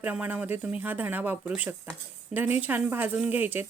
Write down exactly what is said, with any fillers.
प्रमाणामध्ये तुम्ही हा धणा वापरू शकता. धणे छान भाजून घ्यायचे.